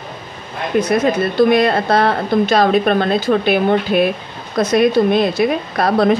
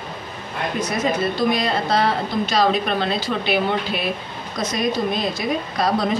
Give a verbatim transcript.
Pieces घेतले. तुम्ही आता तुमच्या आवडीप्रमाणे छोटे मोठे कसेही तुम्ही याचे का बनवू